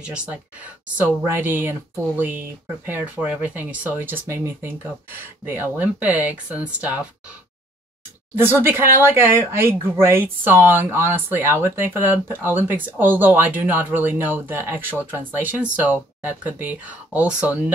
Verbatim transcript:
just like so ready and fully prepared for everything. So it just made me think of the Olympics and stuff. This would be kind of like a, a great song, honestly, I would think, for the Olympics, although I do not really know the actual translation, so that could be also